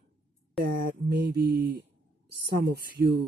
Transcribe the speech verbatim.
that maybe some of you